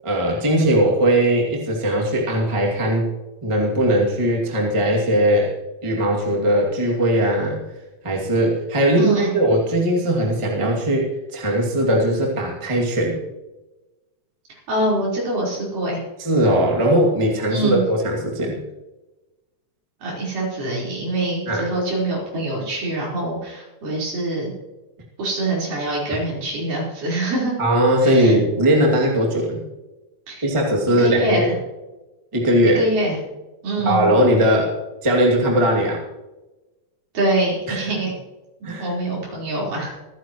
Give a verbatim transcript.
呃，近期我会一直想要去安排看能不能去参加一些羽毛球的聚会啊，还是还有另外一个我最近是很想要去尝试的，就是打泰拳。呃，我这个我试过诶。是哦，然后你尝试了嗯，多长时间呃，一下子而已，因为之后啊？就没有朋友去，然后我也是不是很想要一个人去这样子。啊，所以你练了大概多久呢？一下子一是两个个月，月，一个月一个月。啊，嗯，然后你的教练就看不到你了。对，因为我没有朋友嘛。